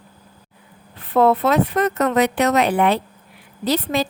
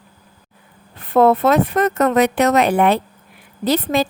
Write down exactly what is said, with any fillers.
For forceful converter white light, this method